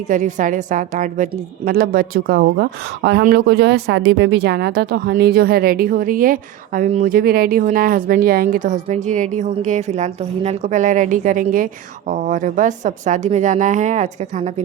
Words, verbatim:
करीब साढ़े सात आठ बजे मतलब बज चुका होगा। और हम लोग को जो है शादी में भी जाना था, तो हनी जो है रेडी हो रही है। अभी मुझे भी रेडी होना है, हस्बैंड जी आएंगे तो हस्बैंड जी रेडी होंगे। फ़िलहाल तो हिनल को पहले रेडी करेंगे और बस सब शादी में जाना है। आज का खाना पीना